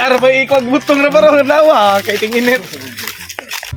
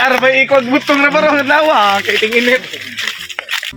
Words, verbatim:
Arabay ikot butong na parang lawa kay tinginit.